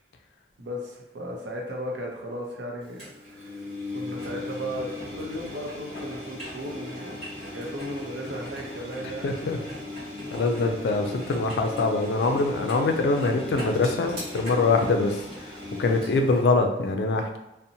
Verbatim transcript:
بس فساعتها بقى كانت خلاص يعني. كنا ساعتها بقى كل يوم بقى نوصل للدكتور، وكانت أم المدرسة هناك كمان. خلاص ده انت وصلت لمرحلة صعبة. انا عمري انا عمري تقريبا ما هربت من المدرسة غير مرة واحدة بس، وكانت ايه بالغلط يعني. انا